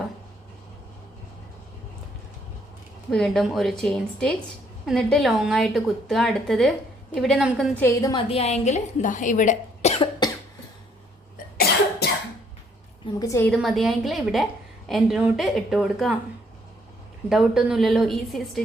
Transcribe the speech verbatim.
വീണ്ടും ഒരു chain stitch, എന്നിട്ട് ലോങ് ആയിട്ട് കുത്തുക. അടുത്തത് ഇവിടെ നമുക്കൊന്ന് ചെയ്ത് മതിയായെങ്കിൽ എന്താ ഇവിടെ നമുക്ക് ചെയ്ത് മതിയായെങ്കിൽ ഇവിടെ എൻഡ് നോട്ട് ഇട്ട് കൊടുക്കാം. ഡൗട്ടൊന്നുമില്ലല്ലോ, ഈസി സ്റ്റിച്ച്